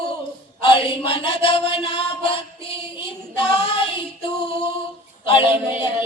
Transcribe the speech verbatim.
ಅಳಿಮನದವನ ಭಕ್ತಿ ಇಂತಾಯಿತು ಕಳಮೆಯ